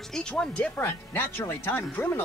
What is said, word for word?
each one different, naturally timed criminal